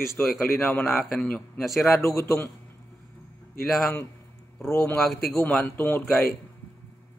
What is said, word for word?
Kristo ay kalinaw man akan ninyo. Nya sirado gutong ilahang ro mga gitiguman tungod kay